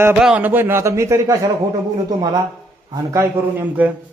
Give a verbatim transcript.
भावानं बहिण आता मी तरी कशाला खोटं बोलतो मला आणि काय करू नेमकं.